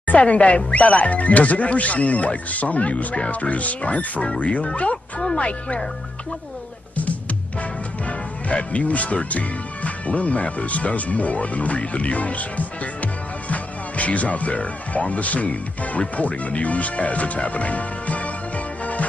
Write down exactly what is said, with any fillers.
Seven, babe. Bye-bye. Does it ever seem like some newscasters aren't for real? Don't pull my hair. Can I have a little lip? At News thirteen, Lynn Mathis does more than read the news. She's out there, on the scene, reporting the news as it's happening.